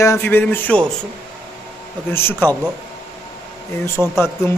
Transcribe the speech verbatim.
Fiberimiz şu olsun. Bakın şu kablo. En son taktığım